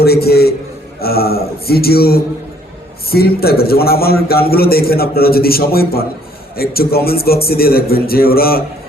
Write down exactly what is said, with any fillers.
রেখে video film টাইপের, যেমন আমার গানগুলো দেখেন আপনারা যদি সময় পান একটু কমেন্টস বক্সে দিয়ে দেখবেন যে ওরা